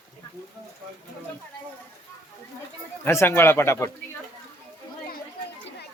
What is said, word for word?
हा सांग बाळा पटापट.